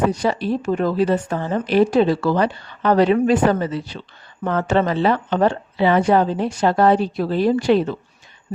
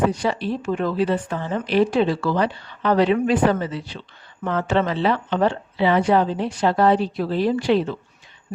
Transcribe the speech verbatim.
ശിക്ഷ ഈ പുരോഹിത സ്ഥാനം ഏറ്റെടുക്കുവാൻ അവരും വിസമ്മതിച്ചു. മാത്രമല്ല അവർ രാജാവിനെ ശകാരിക്കുകയും ചെയ്തു.